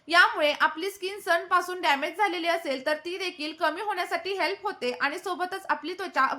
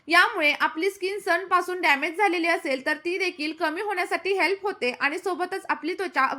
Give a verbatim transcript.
यामुळे आपली skin सनपासून damage झालेली असेल तर ती देखील कमी होण्यासाठी हेल्प होते आणि सोबतच आपली त्वचा